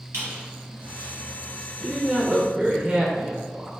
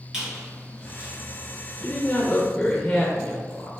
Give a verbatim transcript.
Ini nggak berpercaya.